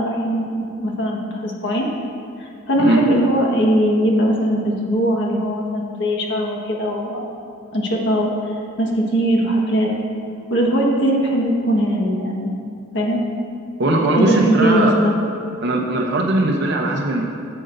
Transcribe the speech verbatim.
مثلا أسبوعين، فأنا بحب اللي هو يبقى مثلا أسبوع اللي هو مثلا زي شهر كده وأنشطة وناس كتير وحفلات، والأسبوع التاني بحب يكون هادي يعني، فاهم؟ وانا وانا بص يبقى فيه مثلا. انا انا الحوار ده بالنسبه لي على حسب المود.